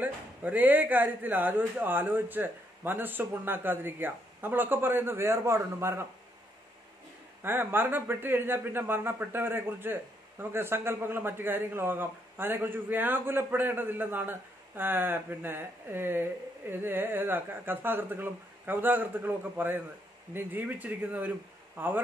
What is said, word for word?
ഒരേ കാര്യത്തിൽ ആലോചിച്ച് ആലോചിച്ച് മനസ്സ് പുണ്ണാക്കാതിരിക്കുക. നമ്മളൊക്കെ പറയുന്ന വേർപാടുണ്ട്, മരണം. ഏഹ് മരണപ്പെട്ട് കഴിഞ്ഞാൽ പിന്നെ മരണപ്പെട്ടവരെ കുറിച്ച് നമുക്ക് സങ്കല്പങ്ങളും മറ്റു കാര്യങ്ങളും ആകാം. അതിനെക്കുറിച്ച് വ്യാകുലപ്പെടേണ്ടതില്ലെന്നാണ് പിന്നെ ഏതാ കഥാകൃത്തുക്കളും കവിതാകൃത്തുക്കളും ഒക്കെ പറയുന്നത്. ഇനി ജീവിച്ചിരിക്കുന്നവരും അവർ